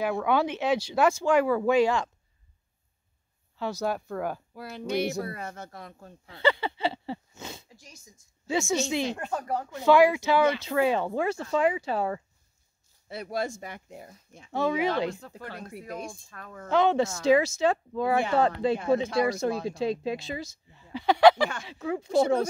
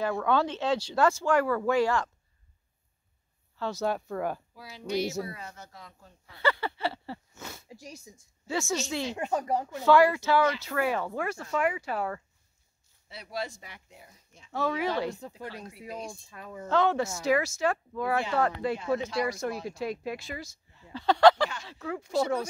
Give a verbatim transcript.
Yeah, we're on the edge. That's why we're way up. How's that for a We're a neighbor reason? of Algonquin Park. Adjacent. This Adjacent. is the Fire Adjacent. Tower yes. Trail. Where's the fire tower? It was back there. Yeah. Oh, the, really? That was the, the footings, the base. old tower. Oh, the uh, stair step? Where yeah, I thought they yeah, put the it there so you could take gone. pictures? Yeah. yeah. Group photos.